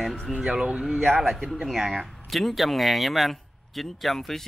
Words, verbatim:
Em xin giao lưu với giá là chín trăm ngàn ạ. À. chín trăm ngàn nha mấy anh. chín trăm phí